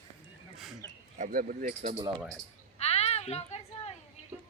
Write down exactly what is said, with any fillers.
આપણે બધું એક્સ્ટ્રા બોલાવવા આવ્યા. આ બ્લોગર છે.